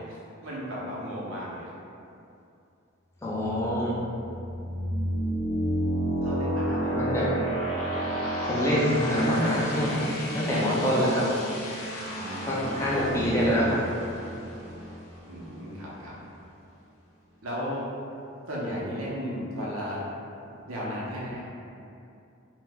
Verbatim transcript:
มันแบบว่างงมากเลยอ๋อเราเล่นมานานตั้งแต่ผมเล่นมาตั้งแต่มอต้นแล้วครับก็ห้าหกปีได้แล้วครับครับครับแล้วส่วนใหญ่นี่เล่นวันละยาวนานแค่ไหน